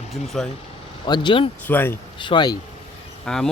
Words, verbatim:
Arjun সোয়াই। Arjun সোয়াই সোয়াই।